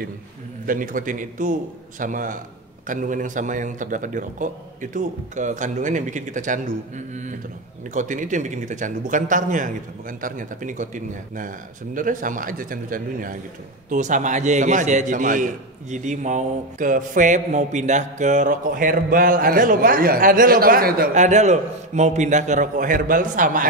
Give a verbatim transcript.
Hmm. Dan nikotin itu sama kandungan yang sama yang terdapat di rokok itu ke kandungan yang bikin kita candu, hmm. gitu loh. Nikotin itu yang bikin kita candu, bukan tarnya gitu, bukan tarnya tapi nikotinnya. Nah sebenarnya sama aja candu-candunya gitu. Tuh sama aja ya sama guys aja, ya. Jadi aja. jadi mau ke vape, mau pindah ke rokok herbal, nah, ada loh pak, iya. ada loh pak, ada loh. Mau pindah ke rokok herbal sama